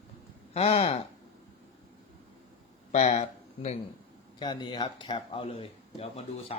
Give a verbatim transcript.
ห้าแปดหนึ่งแค่นี้ครับแคปเอาเลยเดี๋ยวมาดูสาย